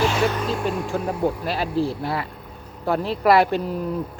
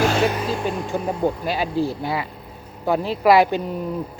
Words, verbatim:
เล็กๆที่เป็นชนบทในอดีตนะฮะตอนนี้กลายเป็น